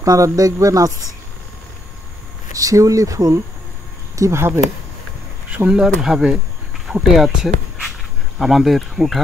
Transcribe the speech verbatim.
আপনারা দেখবেন আজ শিউলি ফুল কিভাবে সুন্দরভাবে ফুটে আছে আমাদের উঠান।